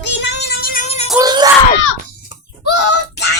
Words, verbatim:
Kinang, kinang, kinang, kinang. Correct! Puta!